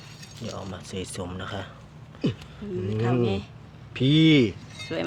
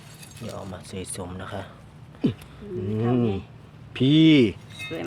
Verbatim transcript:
เดี๋ยวเอามาใส่สมนะคะพี่